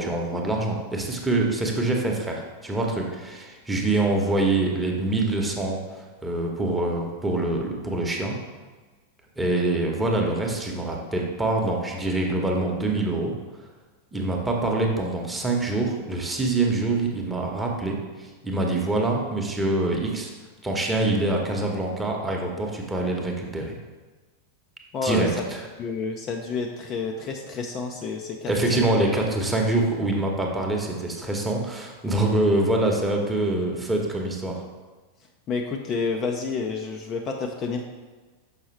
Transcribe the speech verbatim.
tu envoies de l'argent. Et c'est ce que, c'est ce que j'ai fait, frère. Tu vois le truc. Je lui ai envoyé les mille deux cents euh, pour, euh, pour, le, pour le chien. Et voilà, le reste, je ne me rappelle pas. Donc, je dirais globalement deux mille euros. Il ne m'a pas parlé pendant cinq jours. Le sixième jour, il m'a rappelé. Il m'a dit, voilà, monsieur X, ton chien, il est à Casablanca, aéroport, tu peux aller le récupérer. Ouais, ça, Direct. euh, ça a dû être très, très stressant ces, ces quatre jours. Effectivement, les quatre ou cinq jours où il ne m'a pas parlé, c'était stressant. Donc euh, voilà, c'est un peu euh, fun comme histoire. Mais écoute, euh, vas-y, euh, je, je vais pas te retenir